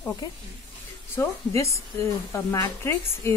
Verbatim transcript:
Okay, so this uh, a matrix is